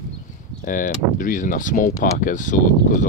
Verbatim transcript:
Uh, there isn't a small park is, so because